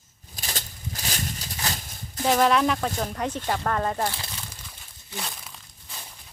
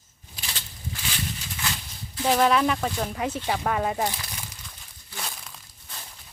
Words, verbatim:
ได้เวลานักประจนภัยสิกลับบ้านแล้วจ้ะ